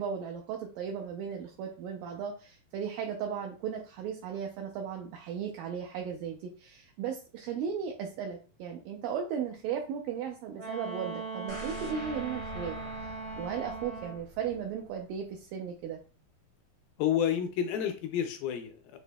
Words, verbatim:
والعلاقات الطيبة ما بين الإخوات وبين بعضها، فدي حاجة طبعًا كونك حريص عليها فأنا طبعًا باحييك عليها حاجة زي دي. بس خلّيني أسألك، يعني أنت قُلت إن الخلاف ممكن يحصل بسبب والدك، طب ما تقول لي إيه هو الخلاف؟ وهل أخوك يعني الفرق ما بينكم قد إيه في السن كده؟ هو يمكن أنا الكبير شوية،